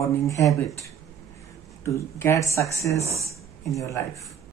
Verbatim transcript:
morning habit to get success in your life.